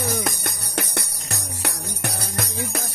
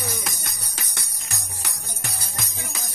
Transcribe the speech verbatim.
(no speech)